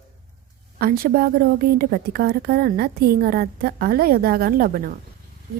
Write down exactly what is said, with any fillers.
අංශභාග රෝගීන්ට ප්‍රතිකාර කරන්නත් හීන් අරද්ද අල යොදා ගන්න ලබනවා.